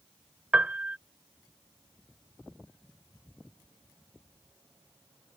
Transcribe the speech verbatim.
(no speech)